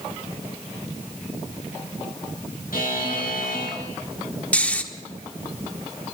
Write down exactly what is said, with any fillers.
(no speech)